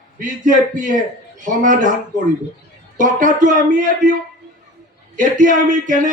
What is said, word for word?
বিজেপিয়ে সমাধান কৰিব। টকাটো আমিয়ে দিওঁ। এতিয়া আমি কেনে